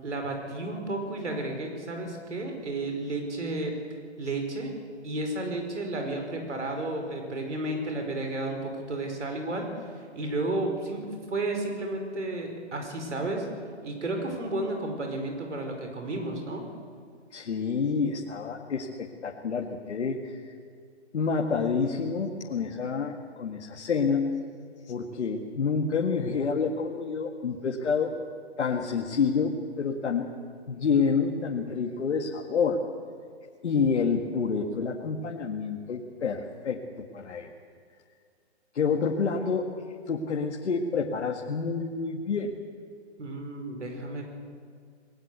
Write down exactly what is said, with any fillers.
La batí un poco y le agregué, ¿sabes qué? Eh, leche, leche, y esa leche la había preparado eh, previamente, le había agregado un poquito de sal igual, y luego sim- fue simplemente así, ¿sabes? Y creo que fue un buen acompañamiento para lo que comimos, ¿no? Sí, estaba espectacular. Yo quedé matadísimo con esa, con esa cena, porque nunca en mi vida había comido un pescado tan sencillo, pero tan lleno y tan rico de sabor. Y el puré fue el acompañamiento perfecto para él. ¿Qué otro plato tú crees que preparas muy, muy bien? Mm, déjame